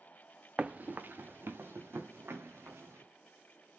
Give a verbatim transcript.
(no speech)